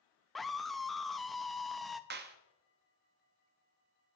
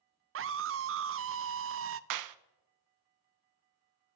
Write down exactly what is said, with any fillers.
(no speech)